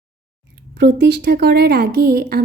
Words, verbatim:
প্রতিষ্ঠা করার আগে